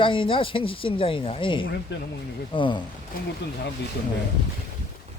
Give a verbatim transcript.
장이냐 생식생장이냐? 햄 때는 먹는 거. 어. 그런 걸 뜨는 사람도 있던데. 네.